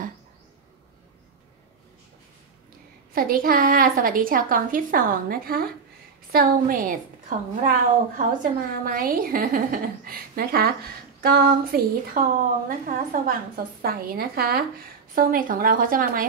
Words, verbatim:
สวัสดีค่ะสวัสดีชาวกองที่สองนะคะโซลเมทของเราเขาจะมาไหม นะคะกองสีทองนะคะสว่างสดใสนะคะโซลเมทของเราเขาจะมาไหม